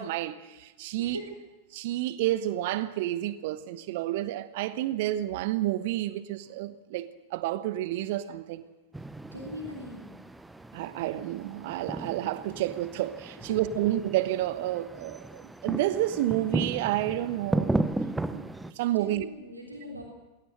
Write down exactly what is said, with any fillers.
mind. She she is one crazy person. She'll always. I think there's one movie which is uh, like about to release or something. I, I don't know. I'll, I'll have to check with her. She was telling me that, you know, uh, uh, there's this movie, I don't know, some movie.